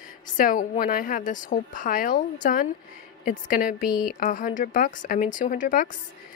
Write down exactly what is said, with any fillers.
So when I have this whole pile done, it's gonna be a hundred bucks, I mean two hundred bucks.